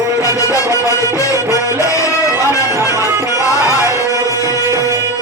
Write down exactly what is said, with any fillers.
जब पढ़ते बोले